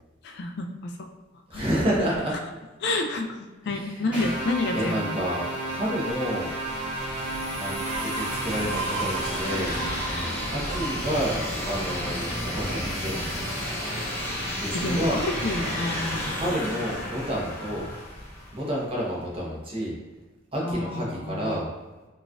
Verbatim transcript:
遅。はい、なんで、何がでもなん強いの？か春のあの曲作られる方たちで、秋があのボタンが強いんですよ。で、自分は秋、あ春のボタンとボタンからまあボタン持ち、秋の萩から